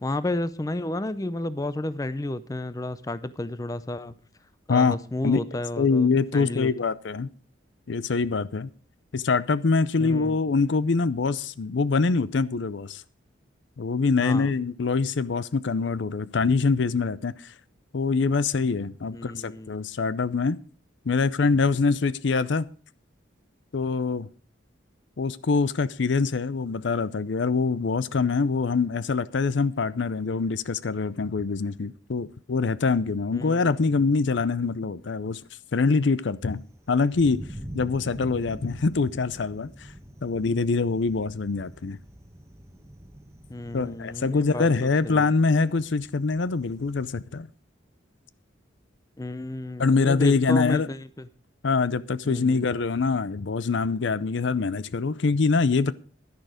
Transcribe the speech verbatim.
वहां पे सुना ही होगा ना कि मतलब बहुत थोड़े फ्रेंडली होते हैं, थोड़ा स्टार्टअप कल्चर थोड़ा सा हाँ, स्मूथ नहीं होता है और सही, ये तो फ्रेंडली सही होता है। बात है। ये सही बात है। स्टार्टअप में एक्चुअली वो हम्म। उनको भी ना बॉस वो बने नहीं होते हैं पूरे बॉस। वो भी नए नए हाँ। एम्प्लॉय से बॉस में कन्वर्ट हो रहे हैं, ट्रांजिशन फेज में रहते हैं। तो ये बात सही है, आप कर सकते हम्म। हो स्टार्टअप में। मेरा एक फ्रेंड है, उसने स्विच किया था। तो उसको उसका एक्सपीरियंस है, वो बता रहा था कि यार वो बॉस कम है, वो हम ऐसा लगता है जैसे हम पार्टनर हैं जब हम डिस्कस कर रहे होते हैं कोई बिजनेस में। तो वो रहता है उनके में, उनको यार हम्म। अपनी कंपनी चलाने से मतलब होता है, वो फ्रेंडली ट्रीट करते हैं। हालांकि जब वो सेटल हो जाते हैं दो चार साल बाद, तब वो धीरे धीरे वो भी बॉस बन जाते हैं। तो ऐसा हम्म, ये कुछ अगर बात तो है, सही है। प्लान में है कुछ स्विच करने का, तो बिल्कुल कर सकता है। और हम्म, मेरा मैं तो ये देखता कहना हूँ है मैं यार, कहीं पे। हाँ, जब तक स्विच नहीं कर हम्म। रहे हो ना, बॉस नाम के आदमी के साथ मैनेज करो, क्योंकि ना ये